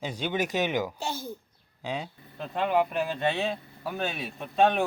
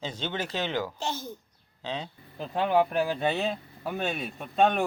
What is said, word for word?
જીબડી ખેલો હે તો ચાલો આપણે હવે જઈએ અમરેલી. તો ચાલો